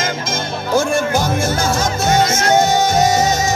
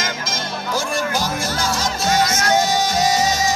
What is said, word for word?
और बांग्लादेश